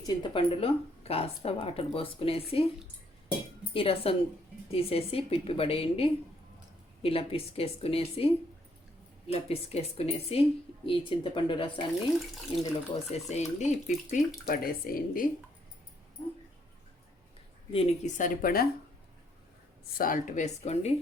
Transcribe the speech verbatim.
చింతపండులో కాస్త వాటర్ పోసుకునేసి ఈ రసం తీసేసి పిప్పి పడేయండి. ఇలా పిసికేసుకునేసి ఇలా పిసికేసుకునేసి ఈ చింతపండు రసాన్ని ఇందులో పోసేసేయండి. పిప్పి పడేసేయండి. దీనికి సరిపడా సాల్ట్ వేసుకోండి.